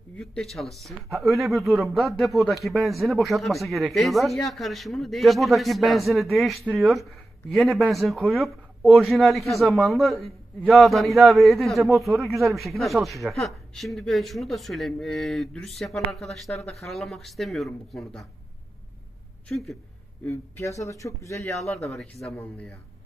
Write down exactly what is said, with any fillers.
yükte çalışsın. Ha, öyle bir durumda depodaki benzini boşaltması Tabii, gerekiyorlar. Benzin yağ karışımını değiştirmesi Depodaki lazım. benzini değiştiriyor. Yeni benzin koyup orijinal iki Tabii. zamanlı yağdan Tabii. ilave edince Tabii. motoru güzel bir şekilde Tabii. çalışacak. Ha, şimdi ben şunu da söyleyeyim. E, dürüst yapan arkadaşları da karalamak istemiyorum bu konuda. Çünkü e, piyasada çok güzel yağlar da var iki zamanlı yağ.